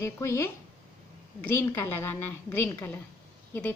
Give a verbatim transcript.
देखो ये ग्रीन का लगाना है, ग्रीन कलर। ये देखो